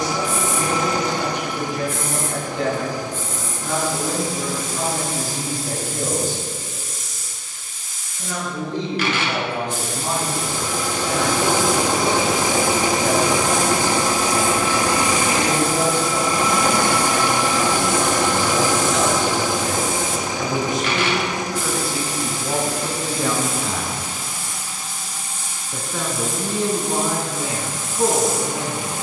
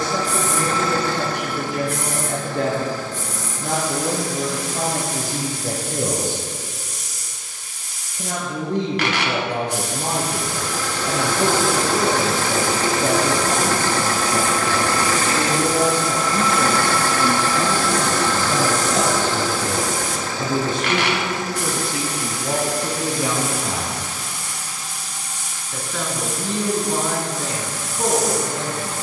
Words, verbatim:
cannot believe that God is minded. And we were speaking to the street and walked quickly downtown and found a real live man full of